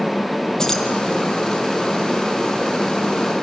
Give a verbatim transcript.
(no speech)